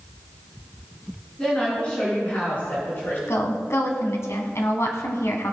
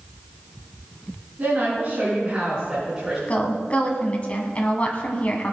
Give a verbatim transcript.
Then I will show you how to set the tree. Go. Go with him, Mitya, and I'll watch from here how